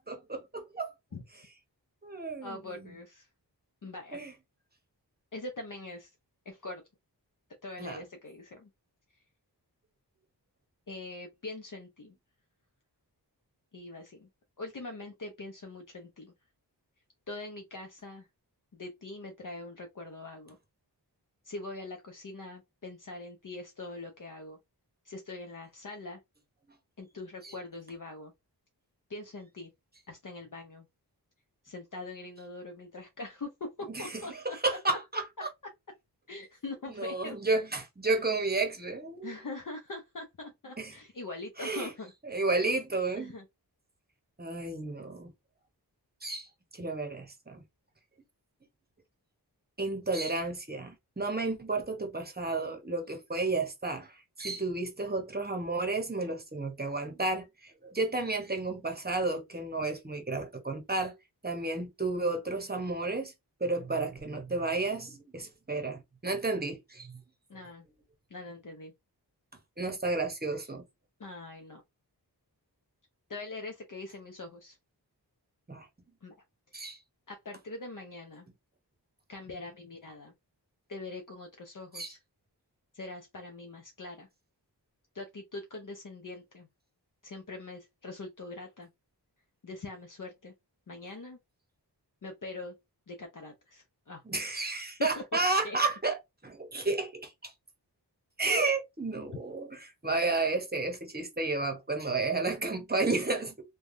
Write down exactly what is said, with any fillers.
Ah, bueno, es. Vaya. Ese también es, es corto. Te te voy a leer Ya. este que dice. Eh, pienso en ti. Y va así. Últimamente pienso mucho en ti. Todo en mi casa de ti me trae un recuerdo vago. Si voy a la cocina, pensar en ti es todo lo que hago. Si estoy en la sala, en tus recuerdos divago. Pienso en ti, hasta en el baño, sentado en el inodoro mientras cago. No, No, yo, yo con mi ex, ¿ve? Igualito. Igualito, ¿eh? Ay, no. Quiero ver esta. Intolerancia. No me importa tu pasado, lo que fue ya está. Si tuviste otros amores, me los tengo que aguantar. Yo también tengo un pasado que no es muy grato contar. También tuve otros amores, pero para que no te vayas, espera. No entendí. No, no lo entendí. No está gracioso. Ay, no. Te voy a leer este que dice en mis ojos. Va. Va. A partir de mañana cambiará mi mirada. Te veré con otros ojos. Serás para mí más clara. Tu actitud condescendiente siempre me resultó grata. Deséame suerte. Mañana me opero de cataratas. Ah. ¿Qué? No. Vaya, ese, ese chiste lleva cuando vayas a las campañas.